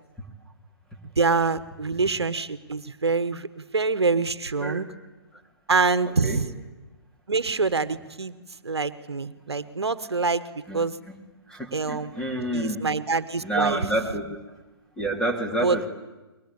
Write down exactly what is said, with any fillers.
their relationship is very, very, very strong, and Okay. make sure that the kids like me. Like, not like because um she's my daddy's Now that wife, is, yeah, that is that but is